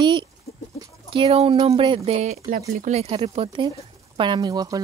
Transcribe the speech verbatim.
Y quiero un nombre de la película de Harry Potter para mi guajolote.